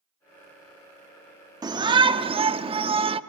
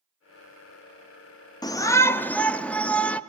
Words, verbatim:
(no speech)